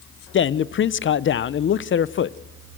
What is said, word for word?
Then the prince got down and looked at her foot.